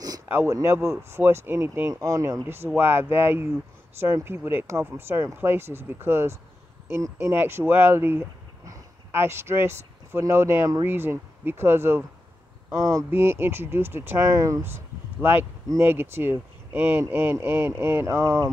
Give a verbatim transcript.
I would never force anything on them. This is why I value certain people that come from certain places, because in, in actuality, I stress for no damn reason because of um, being introduced to terms like negative and, and, and, and, um,